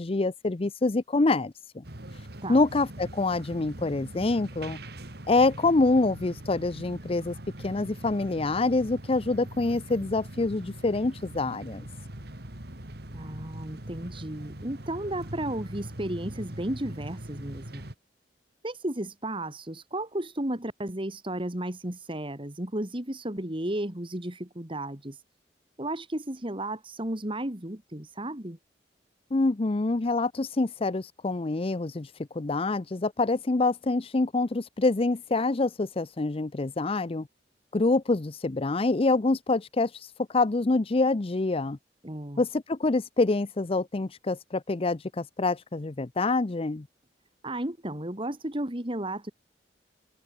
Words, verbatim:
serviços e comércio. Tá. No Café com Admin, por exemplo, é comum ouvir histórias de empresas pequenas e familiares, o que ajuda a conhecer desafios de diferentes áreas. Ah, entendi. Então dá para ouvir experiências bem diversas mesmo. Nesses espaços, qual costuma trazer histórias mais sinceras, inclusive sobre erros e dificuldades? Eu acho que esses relatos são os mais úteis, sabe? Uhum. Relatos sinceros com erros e dificuldades aparecem bastante em encontros presenciais de associações de empresário, grupos do Sebrae e alguns podcasts focados no dia a dia. É. Você procura experiências autênticas para pegar dicas práticas de verdade? Ah, então, eu gosto de ouvir relatos